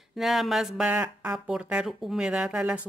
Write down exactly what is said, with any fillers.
nada más va a aportar humedad a las